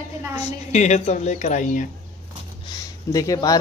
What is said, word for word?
ये सब लेकर आई हैं। देखिए बाहर